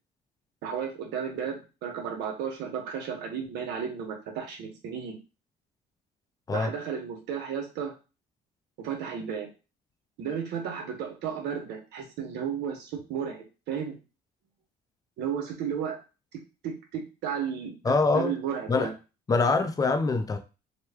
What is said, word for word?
راح واقف قدام الباب رقم أربعتاشر، باب خشب قديم باين عليه انه ما اتفتحش من سنين. راح اه. دخل المفتاح يا اسطى وفتح الباب. الباب اتفتح بطقطقه بارده، تحس ان هو الصوت مرعب، فاهم؟ اللي هو صوت اللي هو تك تك تك بتاع اه. الباب اه. المرعب ما انا ده. ما انا عارفه يا عم انت.